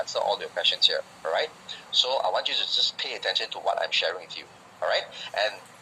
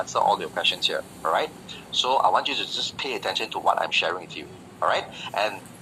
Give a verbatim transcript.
answer all your questions here. All right. So I want you to just pay attention to what I'm sharing with you. All right. And